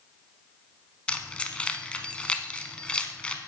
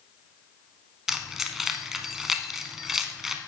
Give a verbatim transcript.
(no speech)